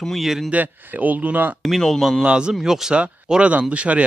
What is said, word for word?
yerinde olduğuna emin olman lazım. Yoksa oradan dışarıya